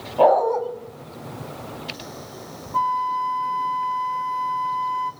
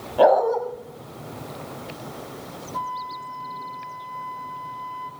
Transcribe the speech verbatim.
(no speech)